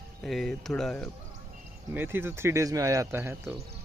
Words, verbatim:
ये थोड़ा मेथी तो थ्री डेज में आ जाता है, तो